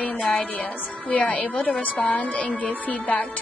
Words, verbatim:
their ideas. We are able to respond and give feedback to